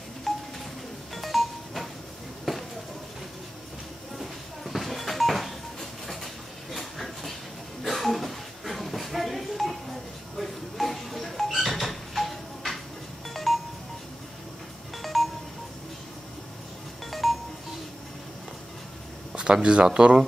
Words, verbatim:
Stabilizatorul